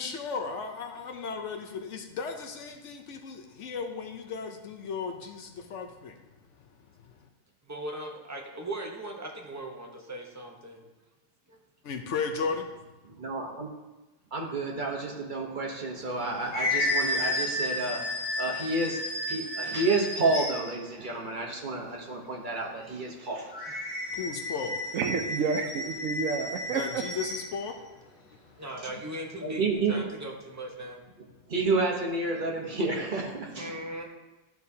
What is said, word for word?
Sure, I, I, I'm not ready for this. It's, that's the same thing people hear when you guys do your Jesus the Father thing. But what um, I, Warrior, you want? I think Warrior wanted to say something. I mean, Prayer Jordan. No, I'm, I'm good. That was just a dumb question. So I, I just wanted, I just said, uh, uh, he is, he, uh, he is Paul, though, ladies and gentlemen. I just want to, I just want to point that out that he is Paul. Who's Paul? yeah, yeah. That Jesus is Paul. No, no, you ain't too deep. You're trying to go too much now. He who has an ear, let him hear.